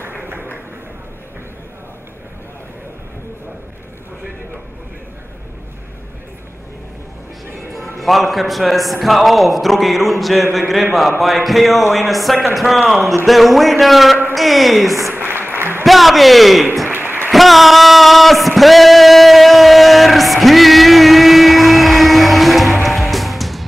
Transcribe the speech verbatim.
Walkę przez K O w drugiej rundzie wygrywa by K O in a second round. The winner is Dawid Kasperski!